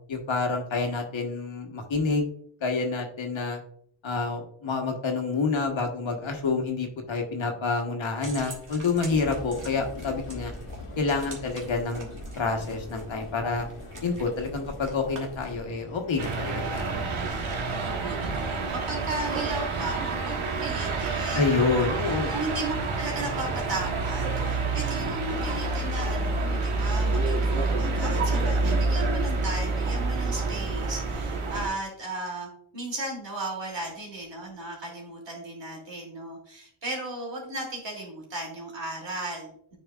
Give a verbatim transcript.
Yung parang kaya natin makinig, kaya natin na, ah, ma magtanong muna bago mag-assume, hindi po tayo pinapangunahan na. Although mahirap po, kaya sabi ko nga, kailangan talaga ng process, ng time para yun po, talagang kapag okey na tayo, eh, okey na talaga. Mm. Kapagka ilaw ka, huwag kang pipilitin. Ayun, Oo, oo. kung hindi mo talaga napapatawad, eh di huwag mong pilitin na ano, 'di ba, makipagkwentuhan sila. Eh, bigyan mo ng time, bigyan mo ng space at, ah, minsan nawawala din, eh, 'no, nakakalimutan din natin 'no. Pero 'wag nating kalimutan yung aral.